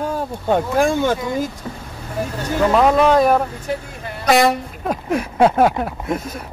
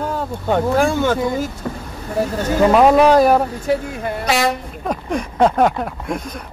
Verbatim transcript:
बुखार कमाल है यार। पीछे जी है